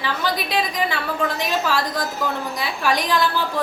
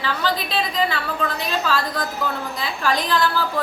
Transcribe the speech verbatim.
நம்ம கிட்ட இருக்கிற நம்ம குழந்தைகளை பாதுகாத்துக்கணுமுங்க. கலிகாலமா